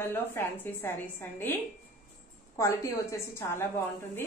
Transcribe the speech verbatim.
Fancy saris అండి. Quality వచ్చేసి చాలా బాగుంటుంది.